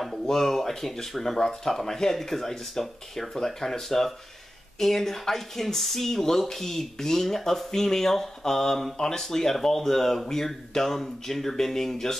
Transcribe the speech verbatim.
below. I can't just remember off the top of my head because I just don't care for that kind of stuff. And I can see Loki being a female. Um, honestly, out of all the weird, dumb, gender-bending, just